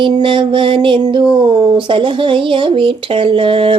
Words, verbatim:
ನಿನ್ನವನೆಂದು ಸಲಹಯ್ಯ Vittala